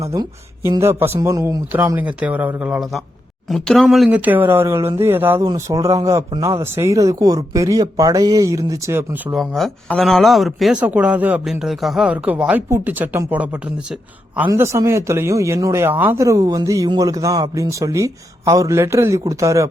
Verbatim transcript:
அதுவும் இந்த பசும்பொன் உ முத்துராமலிங்க தேவர் அவர்களால் தான். முத்துராமலிங்க தேவர் அவர்கள் வந்து ஏதாவது ஒன்று சொல்றாங்க அப்படின்னா அதை செய்யறதுக்கு ஒரு பெரிய படையே இருந்துச்சு அப்படின்னு சொல்லுவாங்க. அதனால அவர் பேசக்கூடாது அப்படின்றதுக்காக அவருக்கு வாய்ப்பூட்டு சட்டம் போடப்பட்டிருந்துச்சு. அந்த சமயத்திலையும் என்னுடைய ஆதரவு வந்து இவங்களுக்கு தான் அப்படின்னு சொல்லி அவர் லெட்டர் எழுதி கொடுத்தாரு.